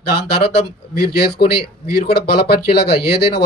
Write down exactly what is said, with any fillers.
దాని తర్వాత మీరు చేసుకుని మీరు కూడా బలపరిచేలాగా ఏదైనా